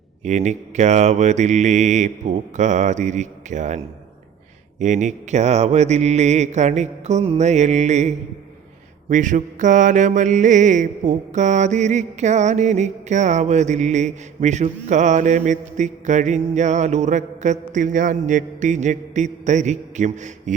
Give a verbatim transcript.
എനിക്കാവതില്ലേ പൂക്കാതിരിക്കാൻ, എനിക്കാവതില്ലേ കണിക്കൊന്നയല്ലേ, വിഷുക്കാലമല്ലേ പൂക്കാതിരിക്കാൻ, എനിക്കാവതില്ലേ വിഷുക്കാലമെത്തിക്കഴിഞ്ഞാൽ ഉറക്കത്തിൽ ഞാൻ ഞെട്ടി ഞെട്ടിത്തരിക്കും.